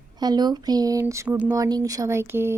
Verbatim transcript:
Hello friends, good morning সবাইকে।